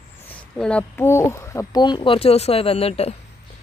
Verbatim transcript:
ഇവിടെ അപ്പൂ അപ്പവും കുറച്ച് ദിവസമായി വന്നിട്ട്